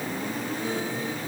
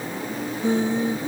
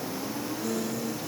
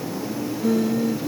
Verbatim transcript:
(no speech)